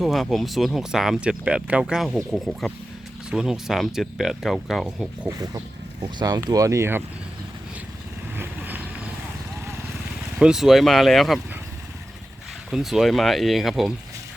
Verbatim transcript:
โทรหาผมศูนย์หกสามเจ็ดแปดเก้าเก้าหกหกหกครับศูนย์หกสามเจ็ดแปดเก้าเก้าหกหกหกครับหกสามตัวนี่ครับคนสวยมาแล้วครับคนสวยมาเองครับผม